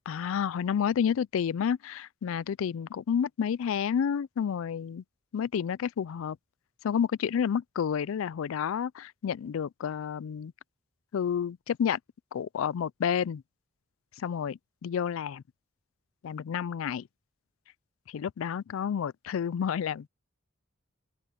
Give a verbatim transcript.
À, hồi năm ngoái tui nhớ tui tìm á, mà tui tìm cũng mất mấy tháng á, xong rồi mới tìm ra cái phù hợp. Xong có một cái chuyện rất là mắc cười đó là hồi đó nhận được, ờm, thư chấp nhận của một bên, xong rồi đi vô làm, làm được năm ngày, thì lúc đó có một thư mời làm